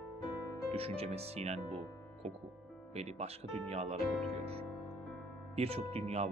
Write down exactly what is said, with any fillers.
Düşünceme sinen bu koku beni başka dünyalara götürüyor. Birçok dünya